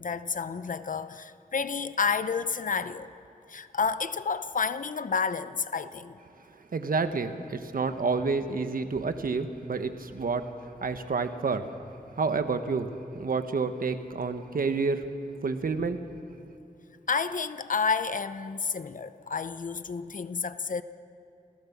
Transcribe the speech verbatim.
That sounds like a pretty ideal scenario. Uh, it's about finding a balance, I think. Exactly. It's not always easy to achieve, but it's what I strive for. How about you? What's your take on career fulfillment? I think I am similar. I used to think success